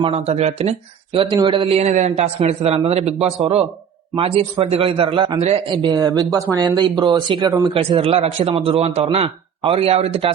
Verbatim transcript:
ಮಾಡುವಂತ ಹೇಳ್ತೀನಿ. ಇವತ್ತಿನ ವಿಡಿಯೋದಲ್ಲಿ ಏನಿದೆ ಟಾಸ್ಕ್ ನಡೆಸಿದಾರೆ ಅಂತಂದ್ರೆ, ಬಿಗ್ ಬಾಸ್ ಅವರು ಮಾಜಿ ಸ್ಪರ್ಧಿಗಳಿದಾರಲ್ಲ, ಅಂದ್ರೆ ಬಿಗ್ ಬಾಸ್ ಮನೆಯಿಂದ ಇಬ್ರು ಸೀಕ್ರೆಟ್ ರೂಮ್ ಕಳಿಸಿದಾರಲ್ಲ, ರಕ್ಷಿತಾ ಮತ್ತು ಧ್ರುವ ಅಂತ ಅವ್ರನ್ನ, ಅವ್ರಿಗೆ ಯಾವ ರೀತಿ ಟಾಸ್ಕ್